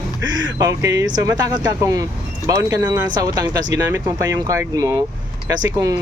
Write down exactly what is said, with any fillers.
Okay, so matakot ka kung baon ka na nga sa utang tas ginamit mo pa yung card mo kasi kung